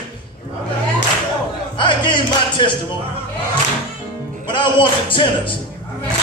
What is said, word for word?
I gave my testimony, but I want the tenants